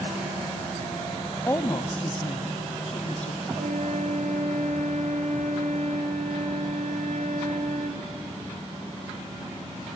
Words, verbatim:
Almost as near.